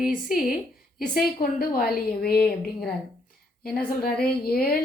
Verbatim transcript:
வீசி இசை கொண்டு வாழியவே அப்படிங்கிறாரு. என்ன சொல்கிறாரு? ஏழு